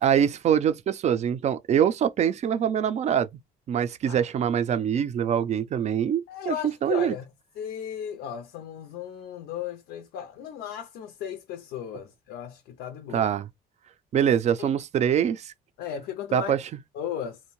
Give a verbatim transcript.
Aí você falou de outras pessoas, então eu só penso em levar meu namorado. Mas se quiser chamar mais amigos, levar alguém também, É, a eu gente acho dá que, um jeito. olha, se. Ó, somos um, dois, três, quatro. No máximo seis pessoas. Eu acho que tá de boa. Tá. Beleza, já somos três. É, porque quanto Dá mais pra. ch- pessoas,